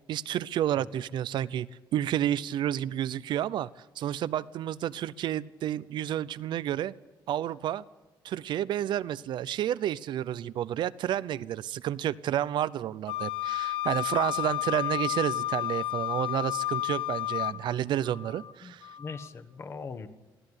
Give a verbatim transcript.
biz Türkiye olarak düşünüyoruz, sanki ülke değiştiriyoruz gibi gözüküyor ama sonuçta baktığımızda Türkiye'de yüz ölçümüne göre Avrupa Türkiye'ye benzer mesela. Şehir değiştiriyoruz gibi olur. Ya trenle gideriz. Sıkıntı yok. Tren vardır oralarda hep. Yani Fransa'dan trenle geçeriz İtalya'ya falan. Onlarda sıkıntı yok bence yani. Hallederiz onları. Neyse o